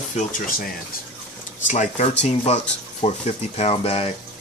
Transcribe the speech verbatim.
filter sand. It's like thirteen bucks for a fifty pound bag.